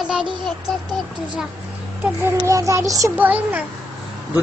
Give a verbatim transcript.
दुनियादारी ह्याच्यात आहे तुझा तर दुनियादारीशी बोल ना.